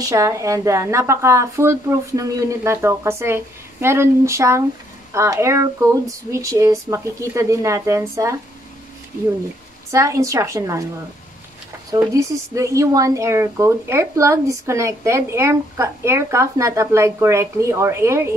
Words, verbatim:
siya, and uh, napaka foolproof ng unit na to kasi meron siyang uh, error codes which is makikita din natin sa unit, sa instruction manual. So this is the E one error code: air plug disconnected, air, air cuff not applied correctly, or air